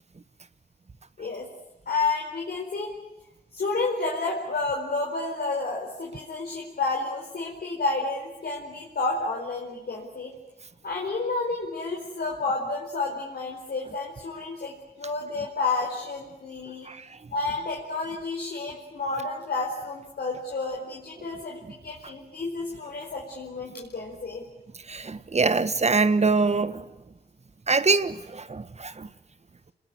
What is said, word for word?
Yes, and we can see students develop uh, global uh, citizenship values, safety guidance can be taught online, we can see. And e-learning builds uh, problem-solving mindset and students explore their passion freely. And technology shapes modern classrooms culture. Digital certificate increase the students' achievement, we can say. Yes, and uh, I think